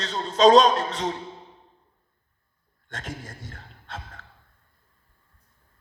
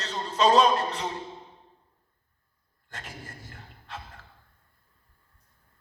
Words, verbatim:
vizuri, ufaulu wao ni mzuri, lakini ajira hamna.